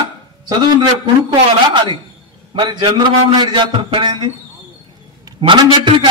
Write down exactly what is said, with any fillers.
చదువుని రేపు కొనుక్కోవాలా అని. మరి చంద్రబాబు నాయుడు చేస్తున్న పని ఏంది? మనం కట్టిన